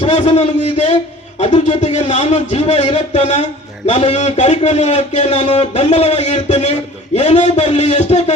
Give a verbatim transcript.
ವಿಶ್ವಾಸ ನನಗೂ ಇದೆ. ಅದ್ರ ಜೊತೆಗೆ ನಾನು ಜೀವ ಇರುತ್ತಾನ ನಾನು ಈ ಕಾರ್ಯಕ್ರಮಕ್ಕೆ ನಾನು ಬೆಂಬಲವಾಗಿ ಇರ್ತೇನೆ. ಏನೇ ಬರಲಿ, ಎಷ್ಟೇ